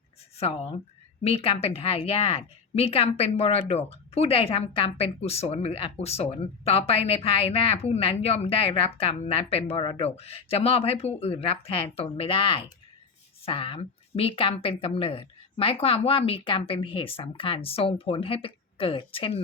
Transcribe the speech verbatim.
สองมีกรรมเป็นทายาทมีกรรมเป็นมรดกผู้ใดทำกรรมเป็นกุศลหรืออกุศลต่อไปในภายหน้าผู้นั้นย่อมได้รับกรรมนั้นเป็นมรดกจะมอบให้ผู้อื่นรับแทนตนไม่ได้สามมีกรรมเป็นกำเนิดหมายความว่ามีกรรมเป็นเหตุสำคัญส่งผลให้ไปเกิดเช่น